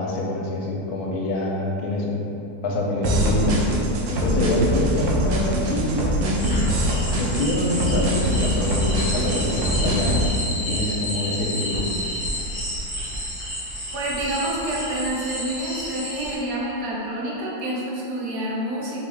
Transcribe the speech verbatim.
según sí, sí, como que ya tienes pasado bien ese límite. Pues igual y puedes comenzar chiquito. Porque yo no sabes qué pasó cuando eres más allá, tienes como ese equilibrio. Pues digamos que apenas termine de estudiar ingeniería mecatrónica, pienso estudiar música.